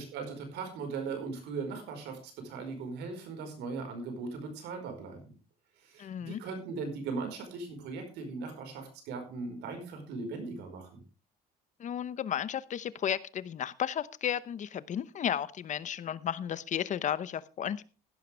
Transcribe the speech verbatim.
Gestaltete Pachtmodelle und frühe Nachbarschaftsbeteiligung helfen, dass neue Angebote bezahlbar bleiben. Wie Mhm. könnten denn die gemeinschaftlichen Projekte wie Nachbarschaftsgärten dein Viertel lebendiger machen? Nun, gemeinschaftliche Projekte wie Nachbarschaftsgärten, die verbinden ja auch die Menschen und machen das Viertel dadurch ja freundlicher.